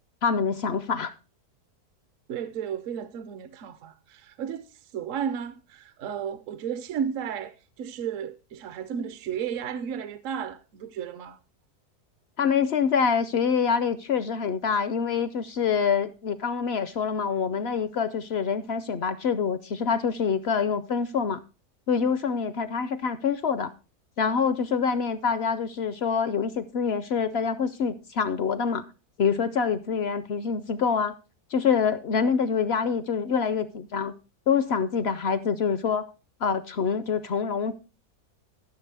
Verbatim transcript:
他们的想法。对对，我非常赞同你的看法。而且此外呢，呃，我觉得现在就是小孩子们的学业压力越来越大了，你不觉得吗？他们现在学业压力确实很大，因为就是你刚刚我们也说了嘛，我们的一个就是人才选拔制度，其实它就是一个用分数嘛，就优胜劣汰，它是看分数的。然后就是外面大家就是说有一些资源是大家会去抢夺的嘛，比如说教育资源、培训机构啊，就是人们的就是压力就是越来越紧张，都想自己的孩子就是说呃成就是成龙